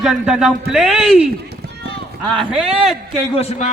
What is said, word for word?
Ganda ng play! Ahead kay Guzman.